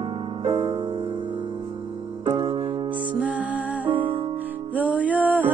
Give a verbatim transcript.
Smile, though your